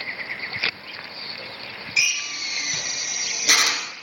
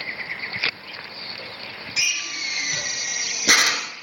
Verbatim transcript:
(no speech)